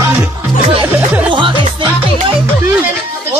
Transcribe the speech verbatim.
Buha kay sleeping.